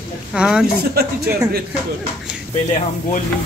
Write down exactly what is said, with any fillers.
हाँ जी पहले हम गोल